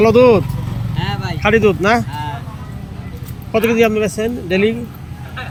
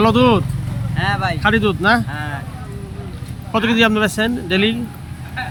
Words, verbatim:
ভালো দুধ? হ্যাঁ ভাই, খাঁটি দুধ না? হ্যাঁ। কত কেজি আপনি বেচছেন ডেলি?